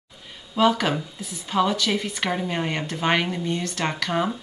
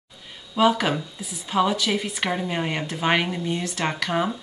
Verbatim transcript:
Welcome. This is Paula Chafee Scardamelia of Divining the Muse dot com.